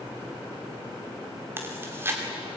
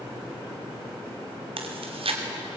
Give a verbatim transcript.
(no speech)